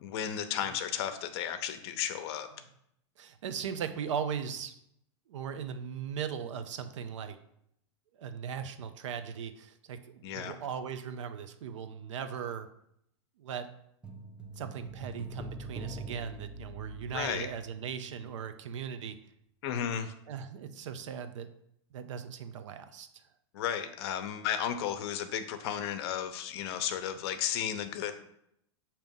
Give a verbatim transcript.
when the times are tough that they actually do show up. And it seems like we always, when we're in the middle of something like a national tragedy, it's like we Yeah. will always remember this. We will never let something petty come between us again. That you know we're united Right. as a nation or a community. Mhm. Uh, it's so sad that that doesn't seem to last. Right. Um, my uncle, who is a big proponent of, you know, sort of like seeing the good